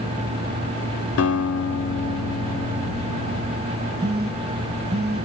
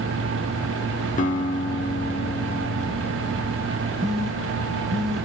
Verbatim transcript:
(no speech)